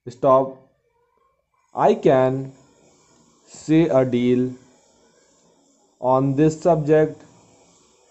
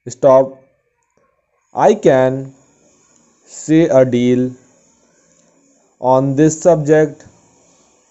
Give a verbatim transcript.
Stop. I can see a deal on this subject.